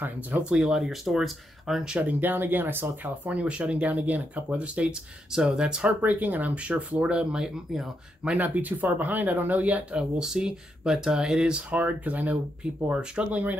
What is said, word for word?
times. And hopefully a lot of your stores aren't shutting down again. I saw California was shutting down again, a couple other states. So that's heartbreaking, and I'm sure Florida might, you know, might not be too far behind. I don't know yet. Uh, we'll see. But uh, it is hard because I know people are struggling right